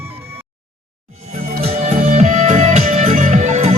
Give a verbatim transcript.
(no speech)